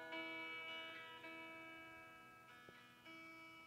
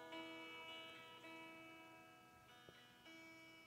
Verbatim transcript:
(no speech)